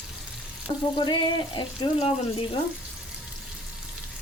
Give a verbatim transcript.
অল্প করে একটু লবণ দিব।